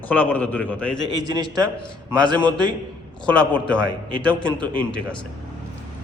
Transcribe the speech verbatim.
খোলা পড়ে তো দূরের কথা, এই যে এই জিনিসটা মাঝে মধ্যেই খোলা পড়তে হয়, এটাও কিন্তু ইনটেক আছে।